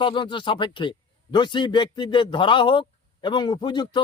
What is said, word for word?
তদন্ত সাপেক্ষে দোষী ব্যক্তিদের ধরা হোক এবং উপযুক্ত